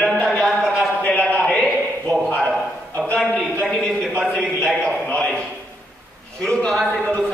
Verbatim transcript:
जनता ज्ञान प्रकाश कहलाता है वो Bharat. A country continuously perceiving light of knowledge. शुरू कहां से करूं?